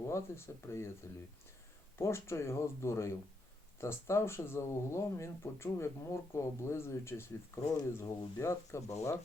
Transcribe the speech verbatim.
Ховатися приятелю. Пощо його здурив. Та ставши за вуглом, він почув, як Мурко, облизуючись від крові з голуб'ятка, балакає